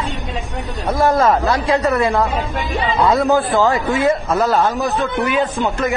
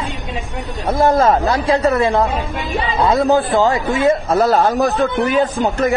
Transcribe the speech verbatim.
ಅಲ್ಲ ಅಲ್ಲ ನಾನು ಕೇಳ್ತಾ ಇರೋದೇನು ಆಲ್ಮೋಸ್ಟ್ ಟೂ ಇಯರ್ ಅಲ್ಲಲ್ಲ ಆಲ್ಮೋಸ್ಟ್ ಟೂ ಇಯರ್ಸ್ ಮಕ್ಳಿಗೆ